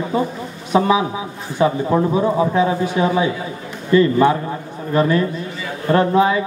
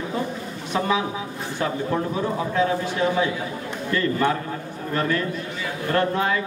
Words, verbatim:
सम्मान हिसाबले पढ्नु पर्यो। अप्ठ्यारा विषयहरूलाई केही मार्गदर्शन गर्ने र नआएको